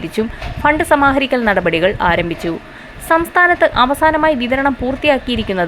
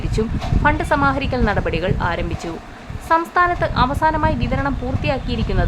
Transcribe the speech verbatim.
ും ഫണ്ട് സമാഹരിക്കൽ നടപടികൾ ആരംഭിച്ചു. സംസ്ഥാനത്ത് അവസാനമായി വിതരണം പൂർത്തിയാക്കിയിരിക്കുന്നത്